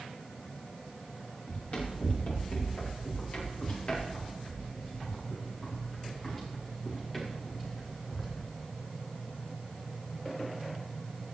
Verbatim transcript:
(no speech)